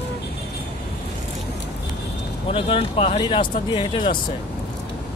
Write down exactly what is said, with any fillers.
মনে করেন পাহাড়ি রাস্তা দিয়ে হেঁটে যাচ্ছে।